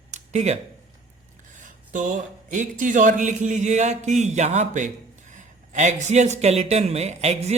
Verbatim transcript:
ठीक है। तो एक चीज और लिख लीजिएगा कि यहाँ पे एक्सियल स्केलेटन में एक्सियल